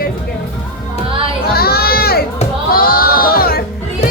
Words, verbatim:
Five, four,